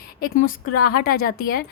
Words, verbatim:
एक मुस्कुराहट आ जाती है